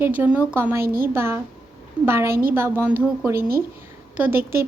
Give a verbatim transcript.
এর জন্য কমাইনি বা বাড়াইনি বা বন্ধও করিনি। তো দেখতেই